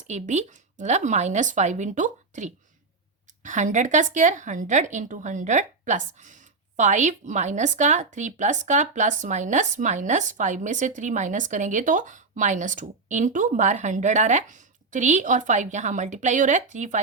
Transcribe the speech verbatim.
A B मतलब minus five into three. Hundred का square hundred into hundred plus five minus का three plus का plus minus minus five में से three minus करेंगे तो माइनस टू इंटू बार hundred आ रहा है, थ्री और फाइव यहाँ मल्टीप्लाई हो रहा है, थ्री फाइव